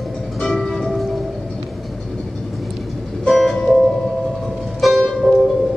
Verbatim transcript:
(no speech)